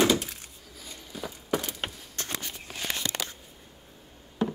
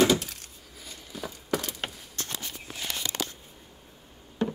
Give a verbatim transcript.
(no speech)